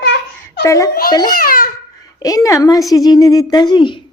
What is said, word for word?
ਪਹਿਲਾਂ ਪਹਿਲਾਂ ਇਹ ਨਾ ਮਾਸੀ ਜੀ ਨੇ ਦਿੱਤਾ ਸੀ।